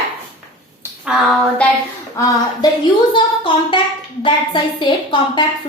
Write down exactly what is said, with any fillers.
uh, that uh, the use of compact, that I said compact